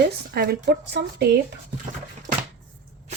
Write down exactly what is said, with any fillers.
this I will put some tape